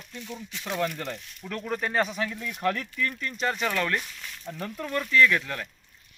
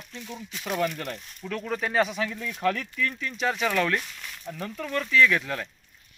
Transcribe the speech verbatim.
Grafting करून तिसरा बांधलेला आहे. पुढे पुढे त्यांनी असं सांगितलं की खाली तीन तीन चार चार लावले आणि नंतर वरती एक घेतलेला आहे.